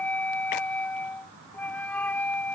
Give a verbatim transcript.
(no speech)